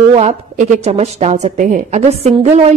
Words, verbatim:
वो आप एक एक चम्मच डाल सकते हैं। अगर सिंगल ऑयल